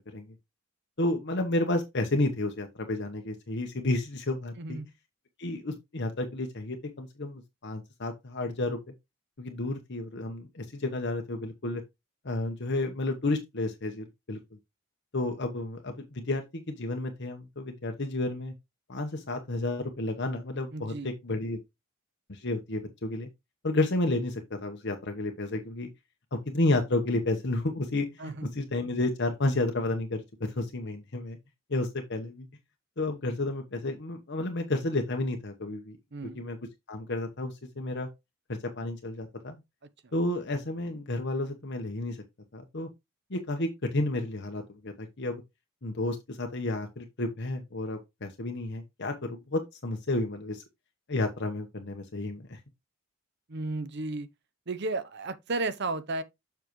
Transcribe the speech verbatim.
करेंगे। तो मतलब मेरे पास पैसे नहीं थे उस यात्रा पे जाने के, सही सीधी-सी जो बात हुँ, थी। हुँ। क्योंकि उस यात्रा के लिए चाहिए थे कम से कम पाँच से सात आठ हज़ार रुपए, क्योंकि दूर थी और हम ऐसी जगह जा रहे थे वो बिल्कुल अ, जो है मतलब टूरिस्ट प्लेस है जी, बिल्कुल। तो अब अब विद्यार्थी के जीवन में थे हम, तो विद्यार्थी जीवन में पाँच से सात हज़ार रुपए लगाना मतलब बहुत जी। एक बड़ी राशि होती है बच्चों के लिए। और घर से मैं ले नहीं सकता था उस यात्रा के लिए पैसे, क्योंकि अब कितनी यात्राओं के लिए पैसे लूँ उसी हाँ, हाँ। उसी टाइम में जो है चार पाँच यात्रा पता नहीं कर चुका था उसी महीने में या उससे पहले भी। तो अब घर से तो मैं पैसे उम, मतलब मैं घर से लेता भी नहीं था कभी भी, हुँ। क्योंकि मैं कुछ काम करता था, उसी से मेरा खर्चा-पानी चल जाता था। अच्छा। तो ऐसे में घर वालों से तो मैं ले ही नहीं सकता था। तो ये काफ़ी कठिन मेरे लिए हालात हो गया था कि अब दोस्त के साथ ये आखिरी ट्रिप है और अब पैसे भी नहीं है, क्या करूँ? बहुत समस्या हुई मतलब इस यात्रा में करने में सही में। हुँ, जी। देखिए अ, अक्सर ऐसा होता है